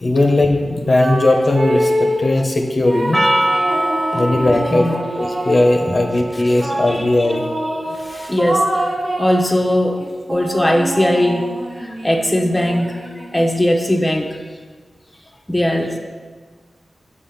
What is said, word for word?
Even like bank jobs are respected and secure, you know. Many bank like S B I, I B P S, R B I. Yes. Also, also I C I, Axis Bank, H D F C Bank. They are